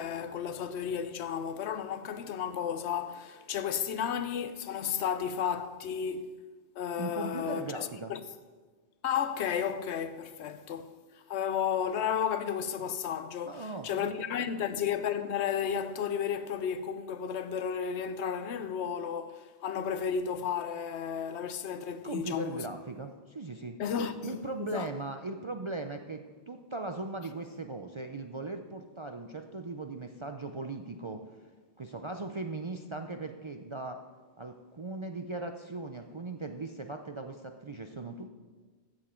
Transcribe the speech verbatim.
eh, con la sua teoria, diciamo, però non ho capito una cosa, cioè questi nani sono stati fatti... in computer eh, cioè, sono grafica. per- Ah, ok, ok, perfetto. Avevo, non avevo capito questo passaggio. Cioè, No, praticamente, anziché prendere degli attori veri e propri che comunque potrebbero rientrare nel ruolo, hanno preferito fare la versione tre D, diciamo computer così. grafica. Sì, sì, sì. Il Esatto, esatto. problema, il problema è che tutta la somma di queste cose, il voler portare un certo tipo di messaggio politico, in questo caso femminista, anche perché da alcune dichiarazioni, alcune interviste fatte da questa attrice sono tutte